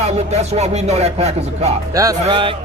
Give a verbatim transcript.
That's why we know that cracker's a cop. That's right.